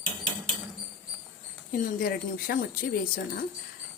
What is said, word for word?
ಇನ್ನೊಂದು ಎರಡು ನಿಮಿಷ ಮುಚ್ಚಿ ಬೇಯಿಸೋಣ.